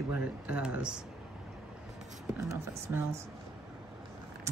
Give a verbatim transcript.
What it does. I don't know if it smells.